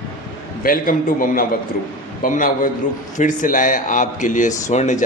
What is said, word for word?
Welcome to बमनावत group. बमनावत group फिर से लाए आपके लिए स्वर्ण